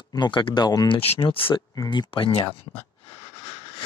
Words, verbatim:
но когда он начнется, непонятно.